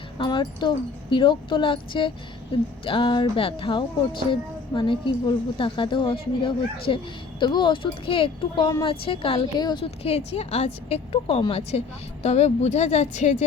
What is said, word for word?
আমার তো বিরক্ত লাগছে আর ব্যথাও করছে, মানে কি বলবো, তাকাতেও অসুবিধা হচ্ছে। তবু ওষুধ খেয়ে একটু কম আছে, কালকেই ওষুধ খেয়েছি, আজ একটু কম আছে। তবে বোঝা যাচ্ছে যে